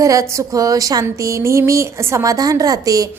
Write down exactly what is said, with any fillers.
घरात सुख शांती नेहमी समाधान राहते.